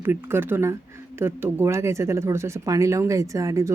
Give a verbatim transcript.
पीठ करतो ना तर तो गोळा घ्यायचा, त्याला थोडंसं असं पाणी लावून घ्यायचं आणि जो